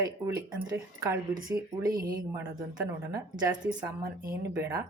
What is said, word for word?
ಹುಳಿ ಅಂದರೆ ಕಾಳು ಬಿಡಿಸಿ ಹುಳಿ ಹೇಗೆ ಮಾಡೋದು ಅಂತ ನೋಡೋಣ. ಜಾಸ್ತಿ ಸಾಮಾನು ಏನು ಬೇಡ.